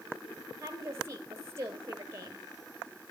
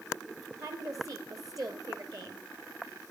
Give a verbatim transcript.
Hide and go seek was still a favorite game.